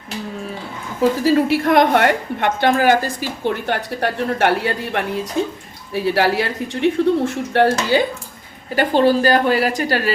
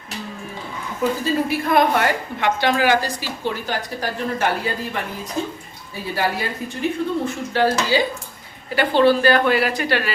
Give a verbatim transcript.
প্রতিদিন রুটি খাওয়া হয়, ভাতটা আমরা রাতে স্কিপ করি, তো আজকে তার জন্য ডালিয়া দিয়ে বানিয়েছি। এই যে ডালিয়ার খিচুড়ি, শুধু মুসুর ডাল দিয়ে, এটা ফোড়ন দেওয়া হয়ে গেছে, এটা